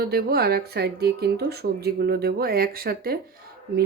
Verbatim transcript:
দেবো আর এক সাইড দিয়ে কিন্তু সবজিগুলো দেবো একসাথে